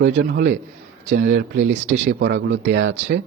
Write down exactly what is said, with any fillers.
প্রয়োজন হলে চ্যানেলের প্লেলিস্টে সেই পড়াগুলো দেয়া আছে।